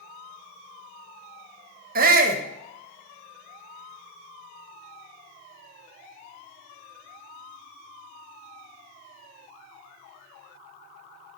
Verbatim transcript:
Hey!